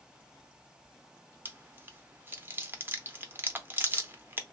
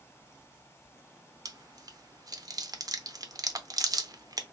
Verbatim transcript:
(no speech)